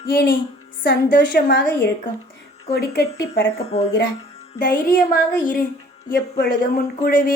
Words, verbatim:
இனி சந்தோஷமாக இருக்கும். கொடிக்கட்டி பறக்கப் போகிறாய். தைரியமாக இரு. எப்பொழுதும் உன் கூடவே